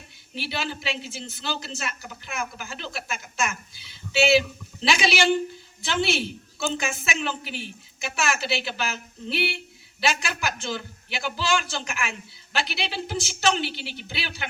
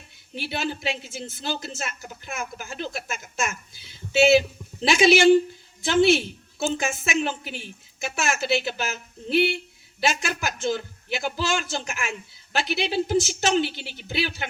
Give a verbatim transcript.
ni don pleng kijing ngau kenja ka bakrau ka bahadu kata kata te nakaliang jangi kom ka senglong kini kata kedai ka ba ngi dakar pat jor ya ka bor jong ka an baki dai ben pensitong ni kini ki breu